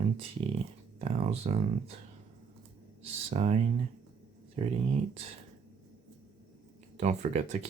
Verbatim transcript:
twenty thousand sine thirty-eight. Don't forget to keep